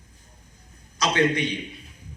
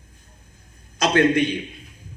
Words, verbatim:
അപ്പോൾ എന്ത് ചെയ്യും?